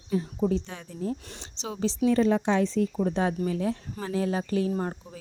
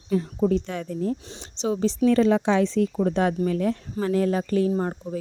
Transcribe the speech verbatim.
ಕುಡಿತಾ ಇದ್ದೀನಿ. ಸೊ ಬಿಸಿನೀರೆಲ್ಲ ಕಾಯಿಸಿ ಕುಡಿದಾದ್ಮೇಲೆ ಮನೆಯೆಲ್ಲ ಕ್ಲೀನ್ ಮಾಡ್ಕೋಬೇಕು.